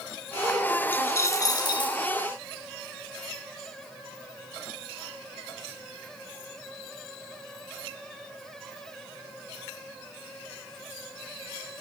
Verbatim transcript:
(no speech)